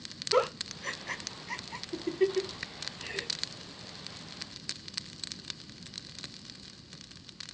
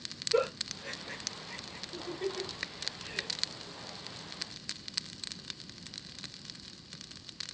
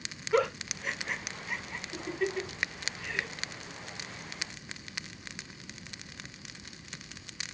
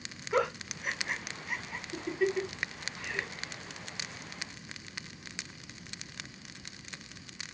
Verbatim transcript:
(no speech)